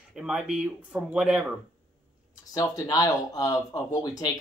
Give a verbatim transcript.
It might be from whatever self-denial of, of what we take